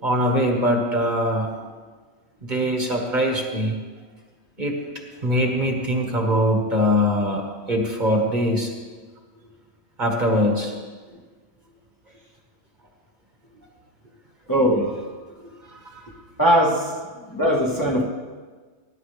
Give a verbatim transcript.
on a way, but uh, they surprised me. It made me think about uh, it for days afterwards. Oh, that's that's the sign of